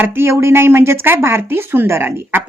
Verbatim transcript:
भारती एवढी नाही म्हणजेच काय, भारती सुंदर आली.